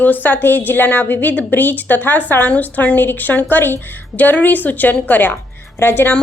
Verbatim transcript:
સાથે જિલ્લાના વિવિધ બ્રિજ તથા શાળાનું સ્થળ નિરીક્ષણ કરી જરૂરી સૂચન કર્યા। રાજ્યના